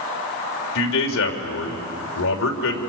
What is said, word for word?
Two days afterward, Robert Goodwin